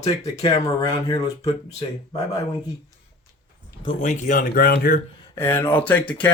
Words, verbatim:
Take the camera around here. Let's put say bye bye Winky. Put Winky on the ground here, and I'll take the camera.